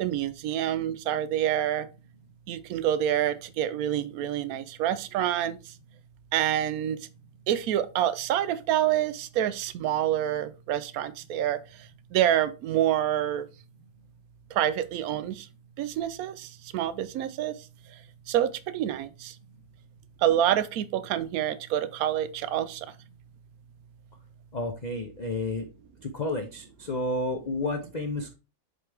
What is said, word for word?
The museums are there. You can go there to get really, really nice restaurants. And if you're outside of Dallas, there are smaller restaurants there. They're more privately owned businesses, small businesses. So it's pretty nice. A lot of people come here to go to college also. Okay, uh, to college. So, what famous